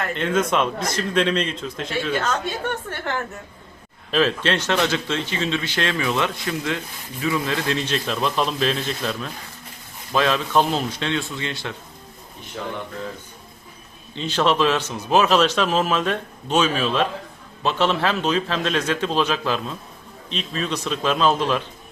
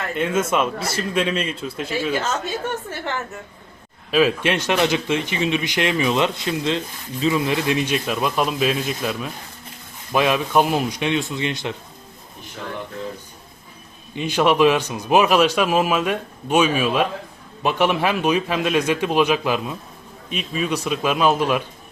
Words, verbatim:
Elinize sağlık. Biz şimdi denemeye geçiyoruz. Teşekkür Peki, ederiz. Afiyet olsun efendim. Evet, gençler acıktı. İki gündür bir şey yemiyorlar. Şimdi dürümleri deneyecekler. Bakalım beğenecekler mi? Bayağı bir kalın olmuş. Ne diyorsunuz gençler? İnşallah doyarız. İnşallah doyarsınız. Bu arkadaşlar normalde doymuyorlar. Bakalım hem doyup hem de lezzetli bulacaklar mı? İlk büyük ısırıklarını aldılar.